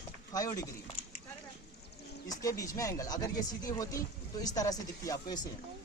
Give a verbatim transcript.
Five degree इसके बीच में angle. अगर ये सीधी होती तो इस तरह से दिखती है आपको, ऐसे